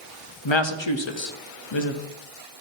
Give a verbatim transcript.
Massachusetts. Visit